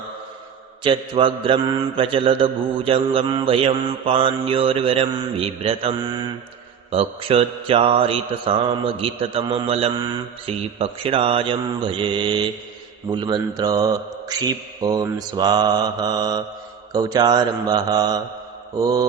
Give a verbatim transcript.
चत्वग्रं प्रचलदभुजङ्गं भयं पाण्योर्वरं बिभ्रतं पक्षोच्चारितसामगीततममलं श्रीपक्षिराजं भजे। मूलमंत्र क्षिप ओम स्वाहा। कवचारंभः ओम